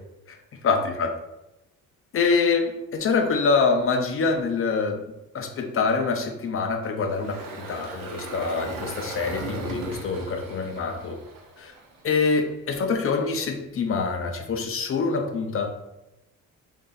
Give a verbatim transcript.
Infatti, infatti. E e c'era quella magia nel aspettare una settimana per guardare una puntata di questa di questa serie T V, di questo cartone animato. E e il fatto che ogni settimana ci fosse solo una punta